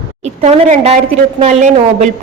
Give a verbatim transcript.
ഇത്തവണ രണ്ടായിരത്തി ഇരുപത്തിനാലിലെ നോബൽ